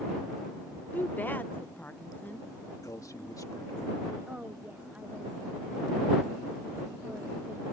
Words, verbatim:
Too bad, said Parkinson. Elsie whispered. Oh, yeah, I don't know.